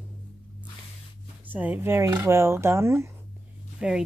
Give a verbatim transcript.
So very well done. Very